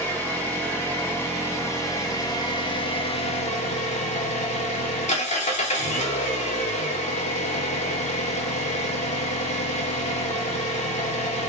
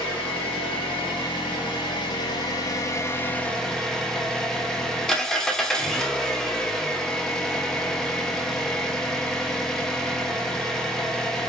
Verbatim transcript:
(no speech)